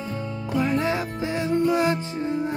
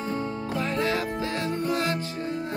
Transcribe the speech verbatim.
quite happy as much as